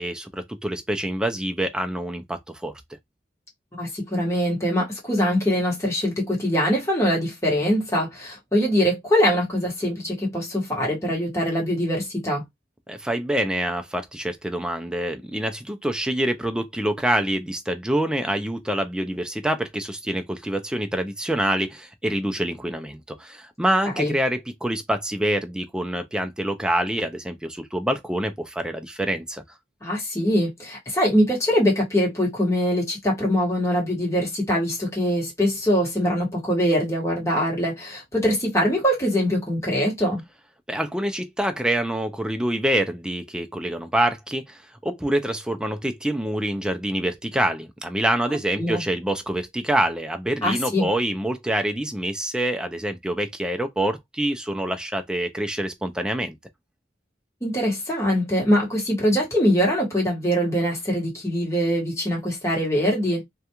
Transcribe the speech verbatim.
e soprattutto le specie invasive hanno un impatto forte. Ah, sicuramente, ma scusa, anche le nostre scelte quotidiane fanno la differenza. Voglio dire, qual è una cosa semplice che posso fare per aiutare la biodiversità? Eh, fai bene a farti certe domande. Innanzitutto, scegliere prodotti locali e di stagione aiuta la biodiversità perché sostiene coltivazioni tradizionali e riduce l'inquinamento. Ma anche Ok. creare piccoli spazi verdi con piante locali, ad esempio sul tuo balcone, può fare la differenza. Ah, sì. Sai, mi piacerebbe capire poi come le città promuovono la biodiversità, visto che spesso sembrano poco verdi a guardarle. Potresti farmi qualche esempio concreto? Beh, alcune città creano corridoi verdi che collegano parchi, oppure trasformano tetti e muri in giardini verticali. A Milano, ad esempio, Ottimo. c'è il bosco verticale, a Ah, Berlino sì. poi molte aree dismesse, ad esempio vecchi aeroporti, sono lasciate crescere spontaneamente. Interessante, ma questi progetti migliorano poi davvero il benessere di chi vive vicino a queste aree verdi?